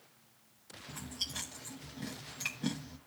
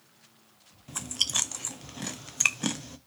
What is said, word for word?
(no speech)